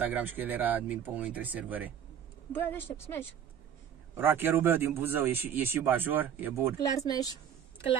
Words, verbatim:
Instagram și că el era admin pe unul dintre servere. Bă, deștept, smash. Rockerul meu din Buzău, e și, e și major, e bun. Clar, smash. Clar.